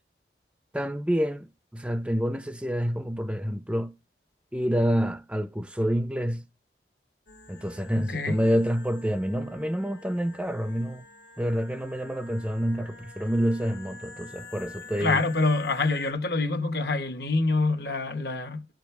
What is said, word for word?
También, o sea, tengo necesidades como por ejemplo ir a- al curso de inglés, entonces Ok. necesito un medio de transporte y a mí no, a mí no me gusta andar en carro, a mí no, de verdad que no me llama la atención andar en carro, prefiero mil veces en moto, entonces por eso estoy, Claro, pero ajá, yo, yo no te lo digo es porque ajá, el niño, la, la,